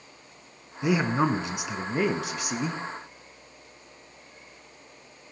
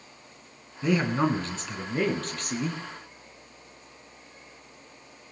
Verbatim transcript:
They have numbers instead of names, you see.